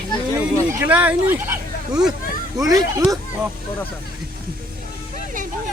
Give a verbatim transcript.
Ini gila ini. Uh, boleh, uh. Oh, kau rasa.